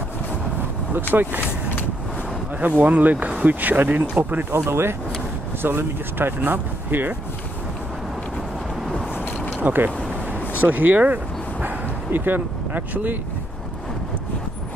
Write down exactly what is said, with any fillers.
Looks like I have one leg which I didn't open it all the way, so let me just tighten up here. Okay, so here you can actually